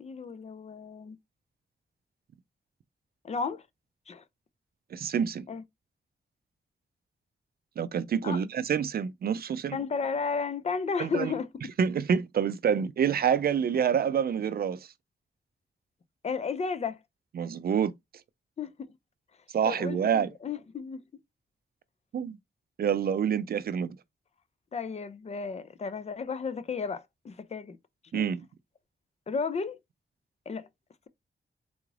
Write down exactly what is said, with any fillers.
له لو العمر. السمسم آه. لو كلتيه كلها سمسم نصه سم. طب استني، ايه الحاجة اللي ليها رقبة من غير راس؟ الإزازة. مظبوط. صاحب واعي. يلا قولي انت اخر نقطة. طيب طيب هسألك واحدة ذكية بقى، ذكية جدا. امم راجل لا